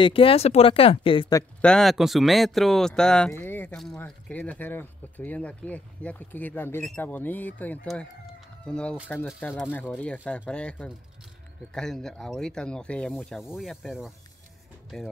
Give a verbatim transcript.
¿Qué hace por acá? ¿Que está, está con su metro? Está... Sí, estamos queriendo hacer, construyendo aquí, ya que aquí también está bonito y entonces uno va buscando estar la mejoría, estar fresco. Casi ahorita no se oye mucha bulla, pero, pero